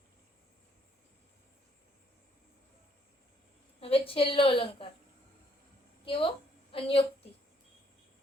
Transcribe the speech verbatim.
હવે છેલ્લો અલંકાર કેવો? અન્યોક્તિ.